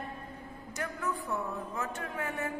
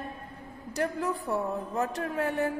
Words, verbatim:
W for watermelon.